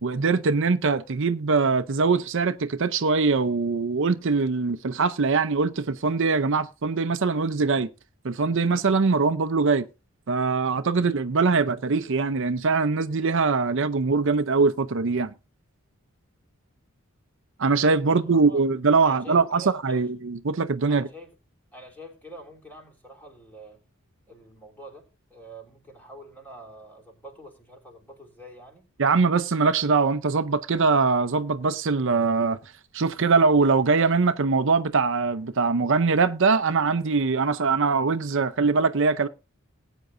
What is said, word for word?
وقدرت ان انت تجيب تزود في سعر التيكيتات شويه، وقلت لل- في الحفله، يعني قلت في الفان دي يا جماعه، في الفان دي مثلا ويجز جاي، في الفان دي مثلا مروان بابلو جاي. فاعتقد الاقبال هيبقى تاريخي يعني، لان فعلا الناس دي ليها ليها جمهور جامد قوي الفتره دي يعني. انا شايف برضو ده لو انا ده لو شايف حصل كده هيظبط لك الدنيا انا جدا. شايف انا شايف كده وممكن اعمل الصراحه ال- الموضوع ده. آه، ممكن احاول ان انا اظبطه، بس مش عارف اظبطه ازاي يعني. يا عم بس مالكش دعوه، انت ظبط كده، ظبط بس ال شوف كده، لو لو جايه منك الموضوع بتاع بتاع مغني راب ده، انا عندي، انا انا ويجز خلي بالك ليا كلام